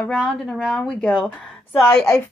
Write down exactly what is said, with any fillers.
around and around we go. So I, I